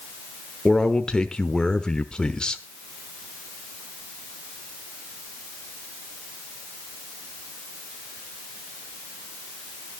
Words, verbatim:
or I will take you wherever you please.